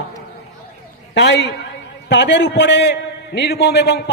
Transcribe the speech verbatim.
তাই তাদের উপরে নির্মম এবং